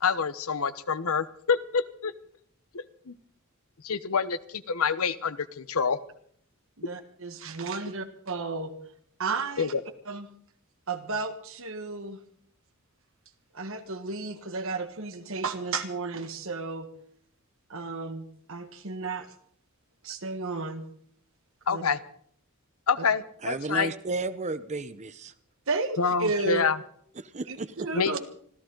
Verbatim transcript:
I learned so much from her. She's the one that's keeping my weight under control. That is wonderful. I am about to, I have to leave because I got a presentation this morning, so um, I cannot stay on. Okay. Okay. Have a nice day at work, babies. Thank oh, you. Yeah. You too. Me.